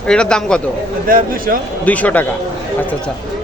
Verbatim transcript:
এটার দাম কত? দুইশো দুইশো টাকা। আচ্ছা আচ্ছা।